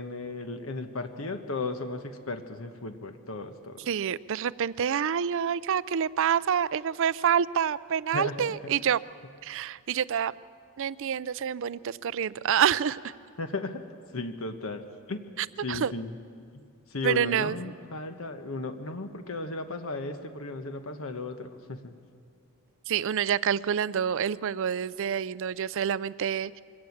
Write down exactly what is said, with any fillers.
En el, en el partido todos somos expertos en fútbol, todos, todos. Sí, de repente, ay, oiga, ¿qué le pasa? Eso fue falta, penalti. Y yo, y yo toda, no entiendo, se ven bonitos corriendo. Ah, Sí, total. Sí, sí. Sí, pero uno no. no, falta, uno, no, porque no se la pasó a este, porque no se la pasó al otro. Sí, uno ya calculando el juego desde ahí, ¿no? Yo solamente